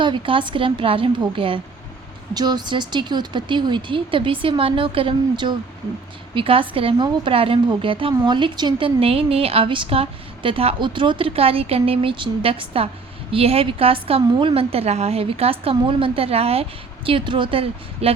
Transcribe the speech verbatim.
का विकास क्रम प्रारंभ हो गया। जो सृष्टि की उत्पत्ति हुई थी तभी से मानव क्रम जो विकास क्रम है वो प्रारंभ हो गया था। मौलिक चिंतन, नए नए आविष्कार तथा उत्तरोत्तर कार्य करने में दक्षता, यह विकास का मूल मंत्र रहा है। विकास का मूल मंत्र रहा है कि उत्तरोत्तर